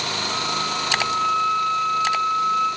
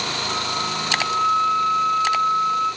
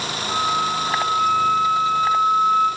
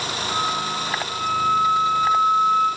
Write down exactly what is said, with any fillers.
(no speech)